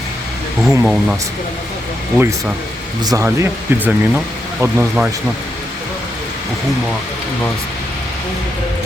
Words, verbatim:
Гума у нас лиса взагалі під заміну, однозначно. Гума у нас